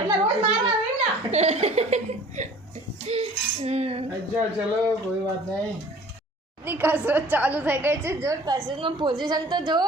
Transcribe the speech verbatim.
એટલે રોજ મારવાનું એમ ના अच्छा चलो कोई बात नहीं. ની કસરત ચાલુ થઈ ગઈ છે. જો કસરતમાં પોઝિશન તો જો.